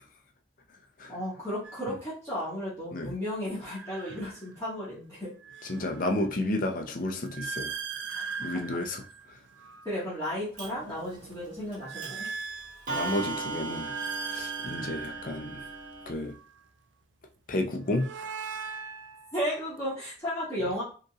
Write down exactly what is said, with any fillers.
어, 그렇, 음. 그렇겠죠. 아무래도 네. 문명의 발달로 이루어진 파벌인데. 진짜 나무 비비다가 죽을 수도 있어요. 무인도에서. 그래, 그럼 라이터랑 나머지 두 개도 생각나셨나요? 나머지 두 개는 이제 약간 그 배구공? 배구공 설마 그 영화